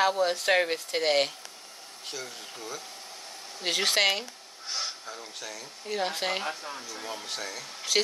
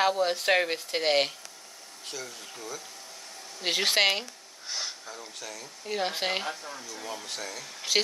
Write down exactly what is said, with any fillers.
How was service today? Service is good. Did you sing? I don't sing. You don't sing? Your mama sang. She